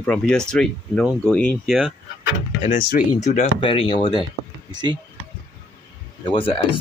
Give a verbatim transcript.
from here straight, you know, go in here and then straight into the fairing over there. You see? There was a